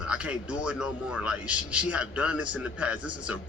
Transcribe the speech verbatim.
I can't do it no more. Like, she, she have done this in the past. This is a